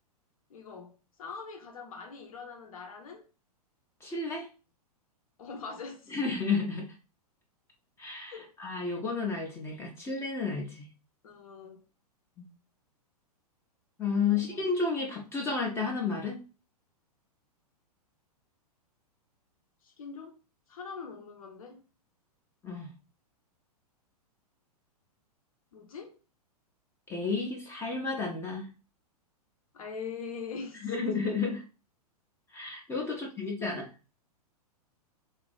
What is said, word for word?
이거 싸움이 가장 많이 일어나는 나라는? 칠레? 어 맞았지. 아 요거는 알지. 내가 칠레는 알지. 음. 음, 식인종이 밥투정할 때 하는 말은? 식인종? 사람을 먹는 건데? 응. 뭐지? 에이 살맛 안 나. 에이. 이것도 좀 재밌지 않아?